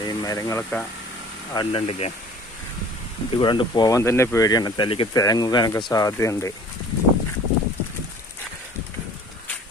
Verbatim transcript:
ഈ മരങ്ങളൊക്കെ അണ്ടുണ്ടില്ലേ, ഇത് കൊണ്ട് പോകാൻ തന്നെ പേടിയാണ്. തലയ്ക്ക് തേങ്ങുവാനൊക്കെ സാധ്യതയുണ്ട്.